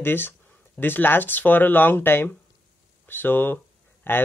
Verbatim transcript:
this this lasts for a long time. So I